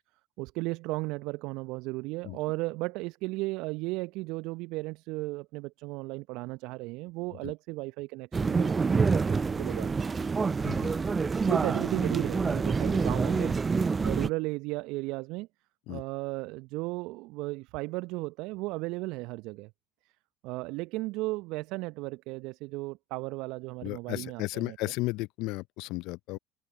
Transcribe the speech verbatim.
उसके लिए strong network होना बहुत ज़रूरी है जी, और बट इसके लिए अ, ये है कि जो जो भी पेरेंट्स अपने बच्चों को ऑनलाइन पढ़ाना चाह रहे हैं, वो जी। अलग से वाईफ़ाई कनेक्शन करवाएँ, तो चलेगा। क्योंकि ये सेंसिटिव एरिया है, गाँव में रूरल एरिया एरियाज़ में अ, हुँ, जो व फाइबर जो होता है वो अवेलेबल है हर जगह। अ, लेकिन जो वैसा नेटवर्क है जैसे जो टावर वाला जो हमारे मतलब मोबाइल ऐसे में आता ऐसे है में नेटवर्क। ऐसे में देखो मैं आपको समझाता हूँ।